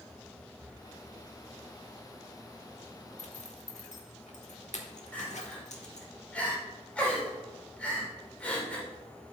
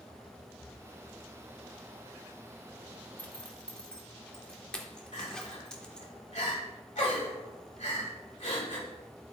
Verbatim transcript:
(no speech)